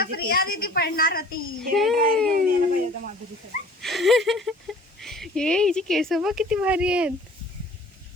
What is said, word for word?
प्रिया दीदी पडणार होती. हे हिची केस बघ किती भारी आहेत.